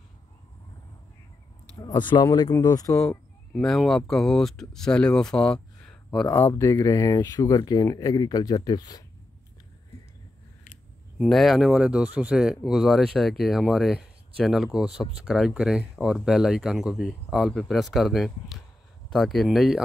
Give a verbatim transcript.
अस्सलाम वालेकुम दोस्तों, मैं हूं आपका होस्ट सहले वफा और आप देख रहे हैं शुगर केन एग्रीकल्चर टिप्स। नए आने वाले दोस्तों से गुजारिश है कि हमारे चैनल को सब्सक्राइब करें और बेल आइकन को भी ऑल पे प्रेस कर दें ताकि नई